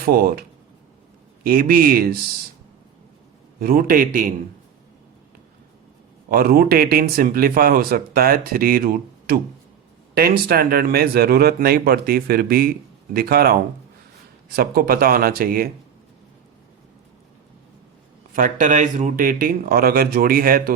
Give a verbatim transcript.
four. A B is root eighteen और root eighteen simplify हो सकता है three root two. Tenth standard में ज़रूरत नहीं पड़ती, फिर भी दिखा रहा हूँ, सबको पता होना चाहिए. फैक्टराइज रूट एटीन और अगर जोड़ी है तो